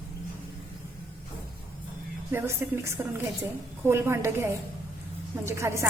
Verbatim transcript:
व्यवस्थित मिक्स करून घ्यायचे. खोल भांडं घ्याय म्हणजे खाली